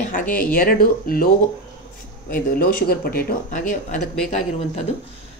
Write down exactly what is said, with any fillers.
ಹಾಗೆ ಎರಡು ಲೋ ಇದು ಲೋ ಶುಗರ್ ಪೊಟೇಟೊ, ಹಾಗೆ ಅದಕ್ಕೆ ಬೇಕಾಗಿರುವಂಥದ್ದು